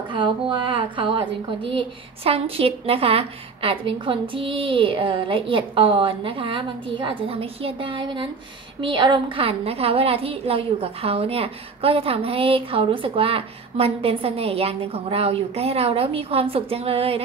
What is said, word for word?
เขาเพราะว่าเขาอาจจะเป็นคนที่ช่างคิดนะคะอาจจะเป็นคนที่ละเอียดอ่อนนะคะบางทีก็อาจจะทำให้เครียดได้เพราะนั้นมีอารมณ์ขันนะคะเวลาที่เราอยู่กับเขาเนี่ยก็จะทำให้เขารู้สึกว่ามันเป็นเสน่ห์อย่างหนึ่งของเราอยู่ใกล้เราแล้วมีความสุขจังเลย